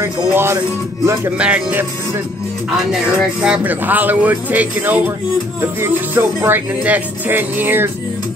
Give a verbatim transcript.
Drink of water, looking magnificent on that red carpet of Hollywood, taking over. The future's so bright in the next ten years.